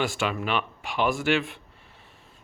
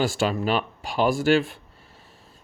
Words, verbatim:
honest, I'm not positive.